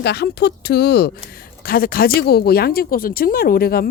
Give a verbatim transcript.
한 포트 가, 가지고 오고 양진꽃은 정말 오래간만에